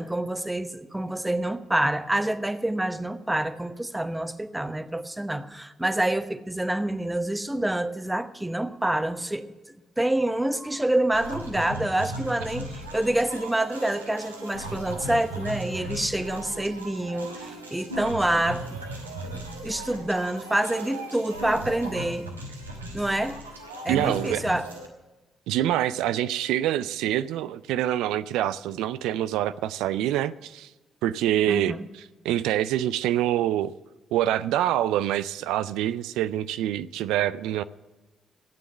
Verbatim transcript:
Como vocês, como vocês não param. A gente da enfermagem não para, como tu sabe, no hospital, né? Profissional. Mas aí eu fico dizendo às meninas, os estudantes aqui não param. Tem uns que chegam de madrugada, eu acho que não é nem... Eu digo assim de madrugada, porque a gente começa explosão de sete, né? E eles chegam cedinho e estão lá estudando, fazem de tudo para aprender, não é? É não, difícil. É... Demais. A gente chega cedo, querendo ou não, entre aspas, não temos hora para sair, né? Porque, uhum. em tese, a gente tem o, o horário da aula, mas às vezes, se a gente tiver em